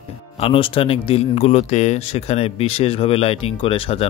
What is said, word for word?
আনুষ্ঠানিক দিনগুলোতে সেখানে বিশেষভাবে লাইটিং করে সাজানো